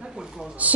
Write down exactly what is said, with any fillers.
Qualcosa. Sì.